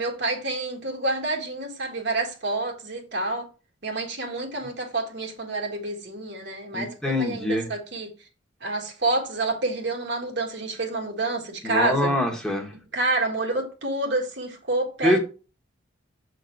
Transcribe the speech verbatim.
Meu pai tem tudo guardadinho, sabe? Várias fotos e tal. Minha mãe tinha muita, muita foto minha de quando eu era bebezinha, né? Mais que mamãe ainda, Entendi. só que as fotos ela perdeu numa mudança. A gente fez uma mudança de casa. Nossa. Cara, molhou tudo, assim, ficou pé. Que